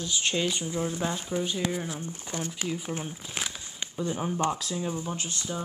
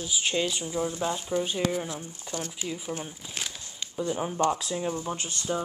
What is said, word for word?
This is Chase from Georgia Bass Pros here, and I'm coming to you from an, with an unboxing of a bunch of stuff.